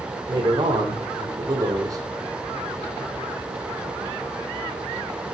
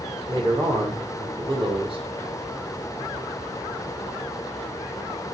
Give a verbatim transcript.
Later on, willows.